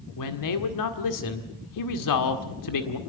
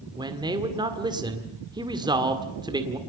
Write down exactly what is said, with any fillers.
When they would not listen, he resolved to make